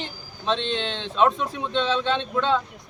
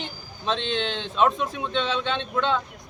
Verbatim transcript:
మరి out sourcing ఉద్యోగాలు కానీ కూడా